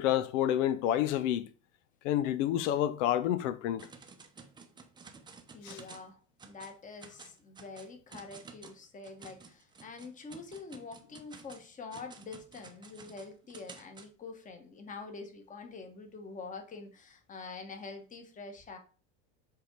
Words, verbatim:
transport even twice a week can reduce our carbon footprint. Yeah, that is very correct you said. Like, and choosing walking for short distance is healthier and eco-friendly. Nowadays, we can't able to walk in uh, in a healthy, fresh